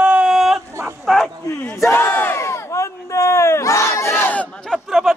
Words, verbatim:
भारत माता की जय, वंदे मातरम, छत्रपति